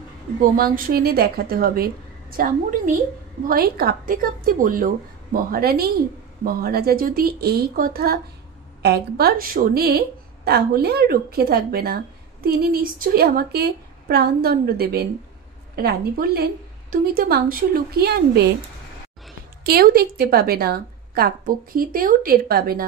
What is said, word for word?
গোমাংস এনে দেখাতে হবে। চামুণ্ডী ভয়ে কাঁপতে কাঁপতে বলল, মহারানী, মহারাজা যদি এই কথা একবার শোনে তাহলে আর রক্ষে থাকবে না, তিনি নিশ্চয়ই আমাকে প্রাণদণ্ড দেবেন। রানী বললেন, তুমি তো মাংস লুকিয়ে আনবে, কেউ দেখতে পাবে না, কাকপক্ষীতেও টের পাবে না।